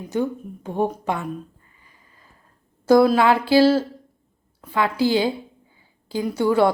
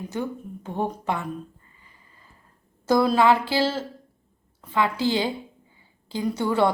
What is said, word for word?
কিন্তু ভোগ পান। তো নারকেল ফাটিয়ে কিন্তু